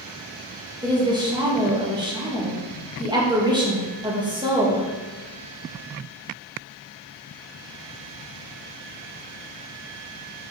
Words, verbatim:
It is the shadow of a shadow, the apparition of a soul.